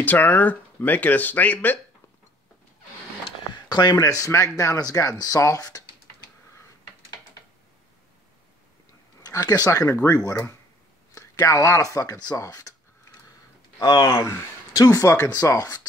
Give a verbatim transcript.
Turn, making a statement, claiming that SmackDown has gotten soft. I guess I can agree with him. Got a lot of fucking soft. Um, too fucking soft.